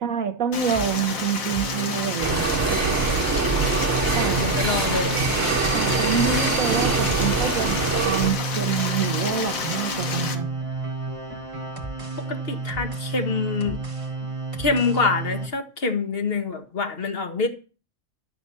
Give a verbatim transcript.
ใช่ ต้องลองจริง ๆ ค่ะ อะไรอย่างเงี้ย ค่ะ เดี๋ยวจะลองเลย ค่ะ อันนี้ไม่แน่ใจว่าของคุณก็จะทานเค็มหรือว่าหวานมากกว่ากันคะ? ปกติทานเค็ม เค็มกว่านะ ชอบเค็มนิดหนึ่ง แบบหวานมันออกฤทธิ์